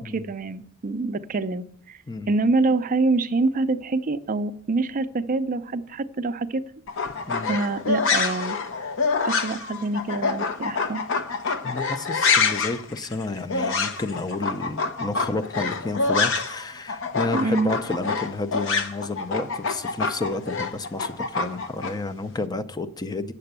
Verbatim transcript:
اوكي تمام بتكلم. مم. انما لو حاجة مش هينفع تتحكي او مش هستفاد لو حد حتى لو حكيتها، مم. فلا يعني حاسة لا خليني كده مع نفسي احسن. انا حاسس ان زيك، بس انا يعني ممكن اقول لو خلطنا الاتنين في بعض، انا بحب اقعد في الاماكن الهاديه معظم الوقت، بس في نفس الوقت بحب اسمع صوت الحيوان حواليا. انا ممكن ابقى قاعد في اوضتي هادي